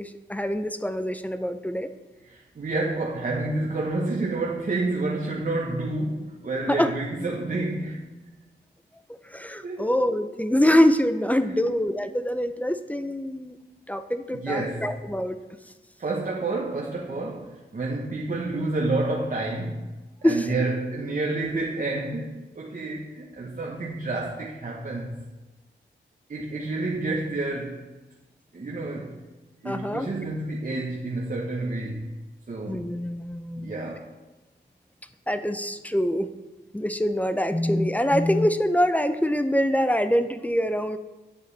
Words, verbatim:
having this conversation about today. We are co- having this conversation about things one should not do while they are doing something. Oh, things I should not do. That is an interesting topic to talk, Yes. talk about. First of all, first of all, when people lose a lot of time and they are nearly the end, okay, and something drastic happens, it, it really gets their, you know, it Uh-huh. pushes them to the edge in a certain way. So, Hmm. yeah. That is true. We should not actually, and I think we should not actually build our identity around